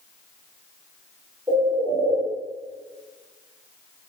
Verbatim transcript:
(no speech)